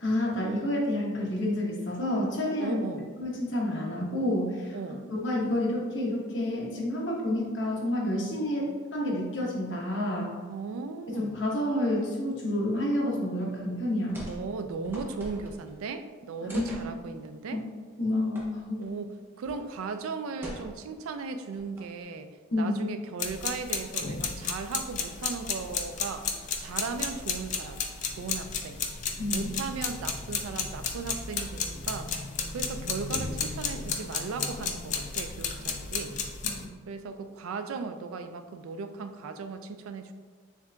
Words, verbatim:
아 나 이거에 대한 글 읽은 적이 있어서 최대한 어어. 별거 칭찬을 안 하고 어. "너가 이걸 이렇게, 이렇게 지금 한 걸 보니까 정말 열심히 한 게 느껴진다." 이렇게 좀 어. 과정을 주 주로 하려고 좀 노력하는 편이야. 어 너무 좋은 교사인데? 너무 잘하고 어 있는데? 고마워. 어 그런 과정을 좀 칭찬해 주는 게 음. 나중에 결과에 대해서 내가 잘하고 못하는 거가 잘하면 좋은 사람, 좋은 학생, 음. 못하면 나쁜 사람, 나쁜 학생이 되니까 그래서 결과를 칭찬해 주지 말라고 하는 것 같아, 교사들이. 그래서 그 과정을 너가 이만큼 노력한 과정을 칭찬해 주